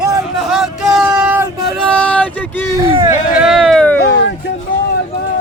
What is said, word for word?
महाकाल महाराज की